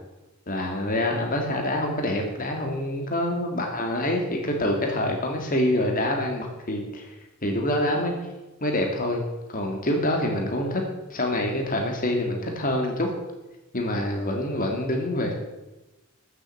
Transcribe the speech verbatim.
Là Real Barca đá hông có đẹp, đá hông có bạ ấy, thì cứ từ cái thời có Messi rồi đá ban bật thì thì lúc đó đá mới mới đẹp thôi. Còn trước đó thì mình cũng hông thích, sau này cái thời Messi thì mình thích hơn chút, nhưng mà vẫn vẫn đứng về